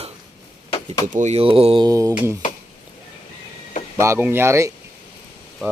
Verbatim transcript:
Ito po yung bagong nyari.